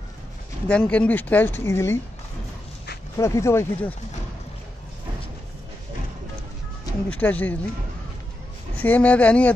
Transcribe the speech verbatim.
then can be stretched easily. थोड़ा खींचो भाई, खींचो उसको, can be stretched easily. Same as any other